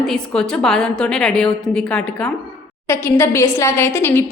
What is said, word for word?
తీసుకోవచ్చు, బాదంతోనే రెడీ అవుతుంది కాటుక. కింద బేస్ లాగా అయితే నేను